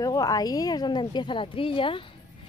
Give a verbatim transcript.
Luego ahí es donde empieza la trilla